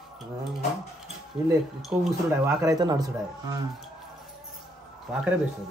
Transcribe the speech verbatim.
వీళ్ళు ఎక్కువ కూసుడు వాకర్ అయితే నడుచుడు వాకరే బెస్ట్.